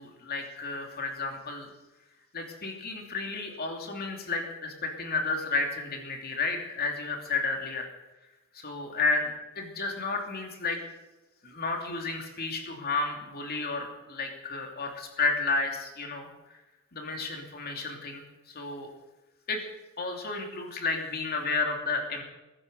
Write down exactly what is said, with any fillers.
like uh, for example, like speaking freely also means like respecting others rights and dignity, right, as you have said earlier. So, and it just not means like not using speech to harm, bully, or like uh, or spread lies, you know, the misinformation thing. So it also includes like being aware of the